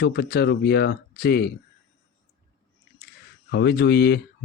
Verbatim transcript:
તો પચાસ રૂપિયા છે. હવે જોઈએ